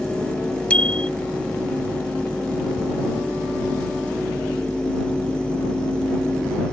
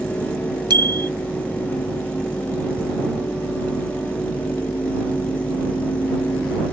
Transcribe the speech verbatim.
(no speech)